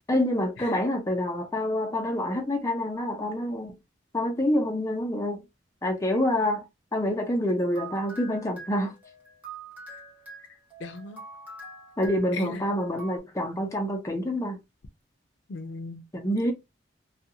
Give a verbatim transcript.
Ê, nhưng mà cơ bản là từ đầu là tao tao đã loại hết mấy khả năng đó là tao mới tao mới tiến vô hôn nhân đó mày ơi. Tại kiểu ờ, tao nghĩ là cái người lười là tao chứ không phải chồng tao. Được không? Tại vì bình thường tao mà bệnh là chồng tao chăm tao kỹ lắm mà. Ừ. Chậm giết.